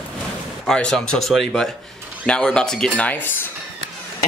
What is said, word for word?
Alright, so I'm so sweaty, but now we're about to get knives.